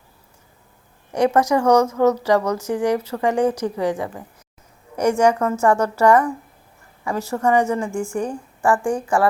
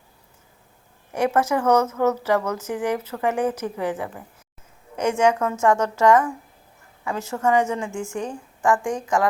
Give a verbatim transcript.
এই পাশের হলুদ হলুদটা বলছি যে শুকালে ঠিক হয়ে যাবে। এই যে এখন চাদরটা আমি শুকানোর জন্য দিছি, তাতেই কালার